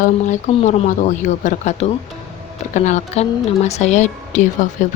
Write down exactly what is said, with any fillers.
Assalamualaikum warahmatullahi wabarakatuh. Perkenalkan, nama saya Deva Febri.